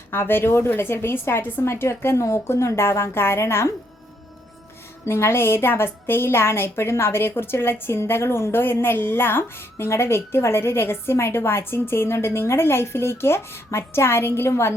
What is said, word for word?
അവരോടുള്ള ചിലപ്പോൾ ഈ സ്റ്റാറ്റസും മറ്റുമൊക്കെ നോക്കുന്നുണ്ടാവാം. കാരണം നിങ്ങൾ ഏത് അവസ്ഥയിലാണ്, ഇപ്പോഴും അവരെക്കുറിച്ചുള്ള ചിന്തകളുണ്ടോ എന്നെല്ലാം നിങ്ങളുടെ വ്യക്തി വളരെ രഹസ്യമായിട്ട് വാച്ചിങ് ചെയ്യുന്നുണ്ട്. നിങ്ങളുടെ ലൈഫിലേക്ക് മറ്റാരെങ്കിലും വന്ന്